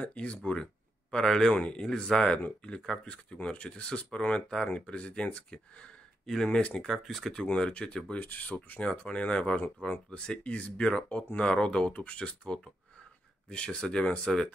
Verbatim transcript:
избори, паралелни или заедно, или както искате го наречете, с парламентарни, президентски или местни, както искате го наречете, в бъдеще ще се уточнява, това не е най-важното. Важното да се избира от народа, от обществото. Висшия съдебен съвет.